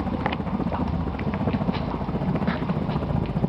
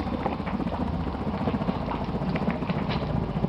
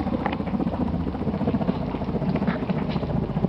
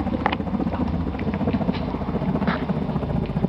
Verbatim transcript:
(no speech)